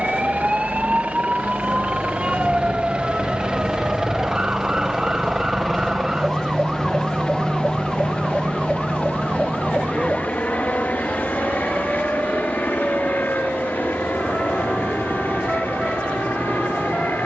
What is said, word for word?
(no speech)